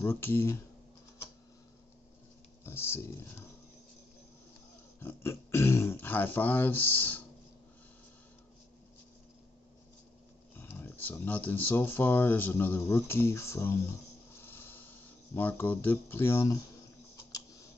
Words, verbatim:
Rookie. Let's see. High fives. Alright, so nothing so far. There's another rookie from Marco Diplion.